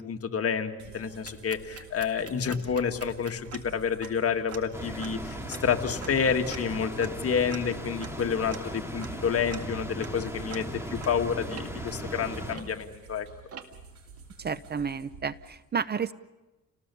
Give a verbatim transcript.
punto dolente, nel senso che eh, in Giappone sono conosciuti per avere degli orari lavorativi stratosferici in molte aziende, quindi quello è un altro dei punti dolenti, una delle cose che mi mette più paura di, di questo grande cambiamento, ecco. Certamente. Ma ris